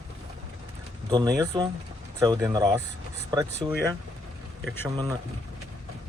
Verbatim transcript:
донизу. Це один раз спрацює, якщо ми